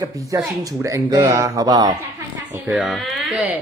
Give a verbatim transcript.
个比较清楚的 angle 啊，好不好 ？OK 啊，对。